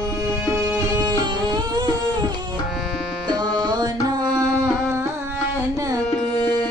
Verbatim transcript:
(no speech)